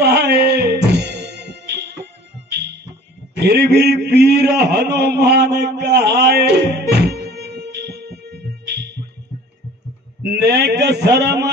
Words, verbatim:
फिर भी वीर हनुमान कहाए नेक शर्म